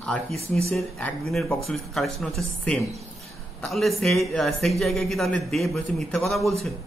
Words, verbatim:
আর কিসমিসের একদিনের box office collection হচ্ছে same, তাহলে সেই সেই জায়গায় কি তাহলে দেব হচ্ছে মিথ্যা কথা বলছে?